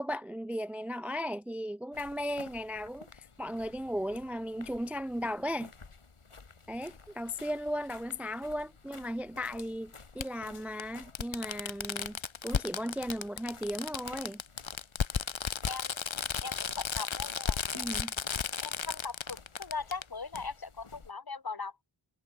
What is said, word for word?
bận việc này nọ ấy thì cũng đam mê, ngày nào cũng mọi người đi ngủ nhưng mà mình trúm chăn mình đọc ấy. Đấy, đọc xuyên luôn, đọc đến sáng luôn. Nhưng mà hiện tại thì đi làm mà, nhưng mà cũng chỉ bon chen được một hai tiếng thôi. Em cũng bận đọc đấy, nhưng mà ừ. em chăm đọc thực ra chắc mới là em sẽ có thông báo để em vào đọc.